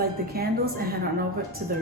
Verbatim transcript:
Light the candles and head on over to the